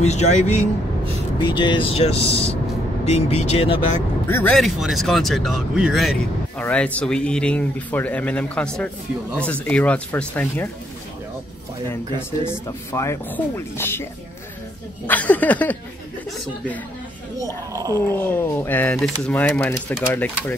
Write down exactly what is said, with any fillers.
He's driving, B J is just being B J in the back. We're ready for this concert, dog. We're ready. Alright, so we're eating before the Eminem concert. This is A-Rod's first time here. Yep, fire and this is the fire. Holy shit! So big. Whoa! And this is my, mine is the garlic for